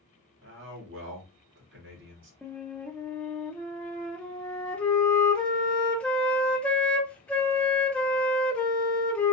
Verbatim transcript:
Oh, well, the Canadians.